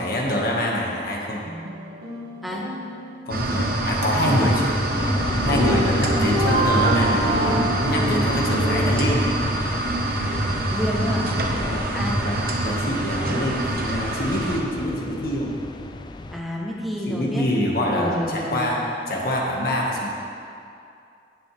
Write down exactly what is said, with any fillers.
Cái drama này là ai không? Ai? Con à, có hai người chứ. Hai người là các diễn xuất drama này. Nhắc đến các trường phái là đi. Viên à? Ai? Là chị là chị Mỹ Thi, chị Mỹ Thi. À, Mỹ Thi rồi biết. Chị Mỹ Thi gọi là trải qua, trải qua tháng ba.